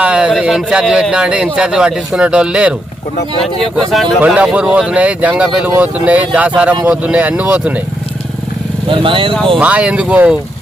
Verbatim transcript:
Incharge పెట్టినా అంటే incharge పట్టించుకునేటోళ్ళు లేరు. కొండాపూర్ పోతున్నాయి, జంగపల్లి పోతున్నాయి, దాసారం పోతున్నాయి, అన్ని పోతున్నాయి. మా ఎందుకు